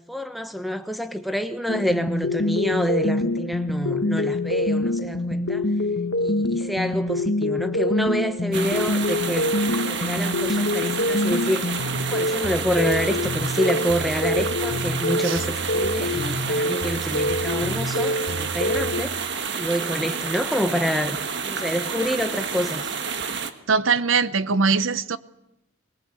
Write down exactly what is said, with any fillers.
Formas o nuevas cosas que por ahí uno desde la monotonía o desde la rutina no, no las ve o no se da cuenta y, y sea algo positivo, ¿no? Que uno vea ese video de que le regalan cosas carísimas y decir, bueno, yo no le puedo regalar esto, pero sí le puedo regalar esto, que es mucho más accesible y para mí tiene un significado hermoso, y grande, y voy con esto, ¿no? Como para, no sé, descubrir otras cosas. Totalmente, como dices tú,